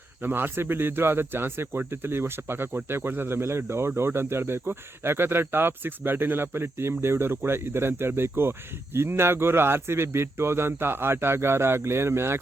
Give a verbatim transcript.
ನಮ್ಮ R C ಬಿಲಿ ಇದ್ರೂ ಆದ ಚಾನ್ಸೇ ಕೊಟ್ಟಿತ್ತಿಲ್ಲ. ಈ ವರ್ಷ ಪಕ್ಕ ಕೊಟ್ಟೇ ಕೊಡ್ತಾರೆ, ಅದರ ಮೇಲೆ ಡೌಟ್ ಡೌಟ್ ಅಂತ ಹೇಳ್ಬೇಕು. ಯಾಕಂದ್ರೆ top six batting ಲೈನಪ್ಪಲ್ಲಿ team David ಅವರು ಕೂಡ ಇದ್ದಾರೆ ಅಂತ ಹೇಳ್ಬೇಕು. ಇನ್ನಾಗೋರು ಆರ್ ಸಿ ಬಿ ಬಿಟ್ಟು ಹೋದಂತ ಆಟಗಾರ ಗ್ಲೇನ್ ಮ್ಯಾಕ್ಸ್